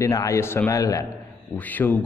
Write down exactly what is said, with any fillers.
dhinaca Somaliland uu show